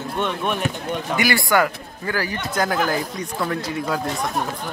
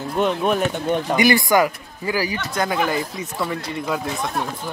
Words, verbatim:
Goal goal Dilip sir मेरो YouTube च्यानलको लागि please commentary गरिदिन सक्नुहुन्छ।